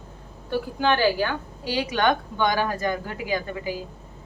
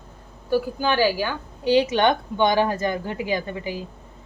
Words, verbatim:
तो कितना रह गया, एक लाख बारह हज़ार घट गया था बेटा ये।